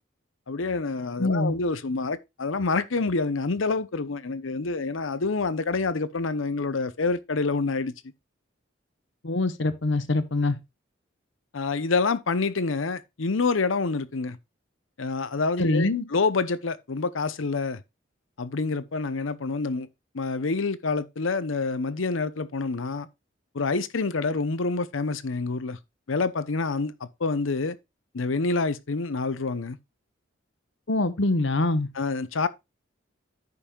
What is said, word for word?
அப்படியே அ அதெல்லாம் ம். வந்து சு மறக் அதெல்லாம் மறக்கவே முடியாதுங்க. அந்த அளவுக்கு இருக்கும். எனக்கு வந்து ஏன்னா அதுவும் அந்த கடையும் அதுக்கப்புறம் நாங்க எங்களோட ஃபேவரைட் கடையில ஒண்ணு ஆயிடுச்சு. ஓ! சிறப்புங்க, சிறப்புங்க. அ இதெல்லாம் பண்ணிட்டுங்க, இன்னொரு இடம் ஒண்ணு இருக்குங்க. அ அதாவது சரி. லோ பட்ஜெட்ல ரொம்ப காசு இல்ல அப்படிங்கிறப்ப நாங்க என்ன பண்ணுவோம், இந்த ம வெயில் காலத்துல இந்த மதிய நேரத்துல போனோம்னா, ஒரு ஐஸ்கிரீம் கடை ரொம்ப ரொம்ப ஃபேமஸ்ங்க எங்க ஊர்ல. விலை பார்த்தீங்கன்னா, அந் அப்ப வந்து இந்த வெண்ணிலா ஐஸ்கிரீம் ரூ. நாலு ரூபாய்ங்க. ஓ! அப்டிங்களா? அ சாக்